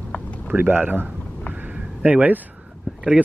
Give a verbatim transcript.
Pretty bad, huh? Anyways, gotta get